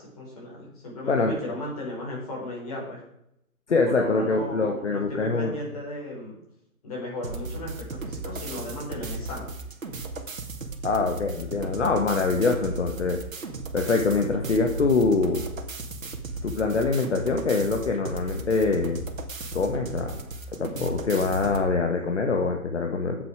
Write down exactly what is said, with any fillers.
funcionales. Simplemente me Bueno, quiero mantener más en forma y ya, pues. sí, Por exacto, ahora lo que, no, lo que no estoy buscas muy es un... pendiente de, mm, de mejorar mucho mi aspecto físico, sino de mantenerme sano. Ah, ok, entiendo. No, maravilloso, entonces, perfecto. Mientras sigas tu, tu plan de alimentación, que es lo que normalmente comes, o sea, tampoco te vas a dejar de comer o a empezar a comer